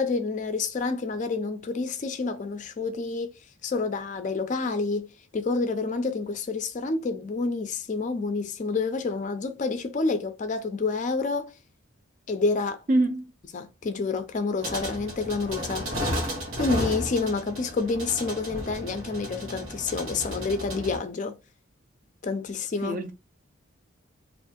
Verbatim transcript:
in ristoranti magari non turistici ma conosciuti solo da- dai locali. Ricordo di aver mangiato in questo ristorante buonissimo, buonissimo, dove facevano una zuppa di cipolle che ho pagato due euro ed era, Mhm. sa, ti giuro, clamorosa, veramente clamorosa. Quindi sì, no, ma capisco benissimo cosa intendi, anche a me piace tantissimo questa modalità di viaggio, Sì, tantissimo. ul-